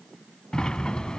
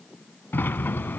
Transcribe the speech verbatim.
(no speech)